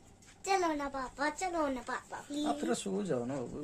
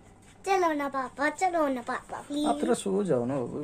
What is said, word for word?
चलो ना पापा, चलो ना पापा प्लीज। आप थोड़ा सो जाओ ना।